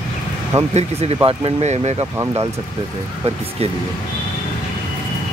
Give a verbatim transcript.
हम फिर किसी डिपार्टमेंट में एमए का फॉर्म डाल सकते थे, पर किसके लिए।